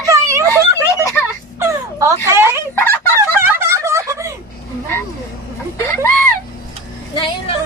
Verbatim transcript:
Okay? Nailang